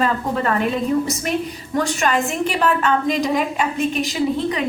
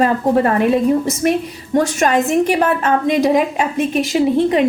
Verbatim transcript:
मैं आपको बताने लगी हूँ। उसमें मॉइस्चराइजिंग के बाद आपने डायरेक्ट एप्लीकेशन नहीं करनी।